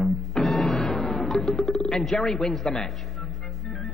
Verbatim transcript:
And Jerry wins the match.